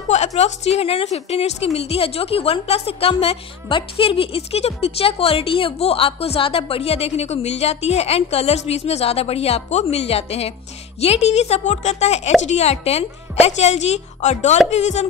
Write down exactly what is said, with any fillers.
आपको approx three hundred fifty nits की मिलती है, जो कि वन प्लस से कम है, बट फिर भी इसकी जो पिक्चर क्वालिटी है वो आपको ज़्यादा बढ़िया देखने को मिल जाती है एंड कलर्स भी इसमें ज़्यादा बढ़िया आपको मिल जाते हैं। ये टीवी सपोर्ट करता है H D R ten, H L G और डॉल्बी विजन